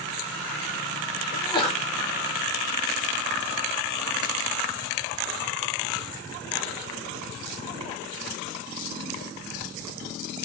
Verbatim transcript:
(no speech)